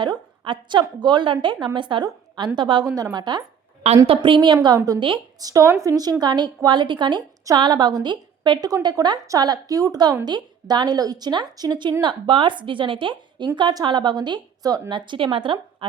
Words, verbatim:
అచ్చం గోల్డ్ అంటే నమ్మేస్తారు, అంత బాగుందనమాట. అంత ప్రీమియంగా ఉంటుంది. స్టోన్ ఫినిషింగ్ కానీ క్వాలిటీ కానీ చాలా బాగుంది. పెట్టుకుంటే కూడా చాలా క్యూట్గా ఉంది. దానిలో ఇచ్చిన చిన్న చిన్న బార్స్ డిజైన్ అయితే ఇంకా చాలా బాగుంది. సో నచ్చితే మాత్రం